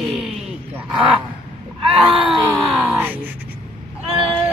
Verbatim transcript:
Ah! Ah!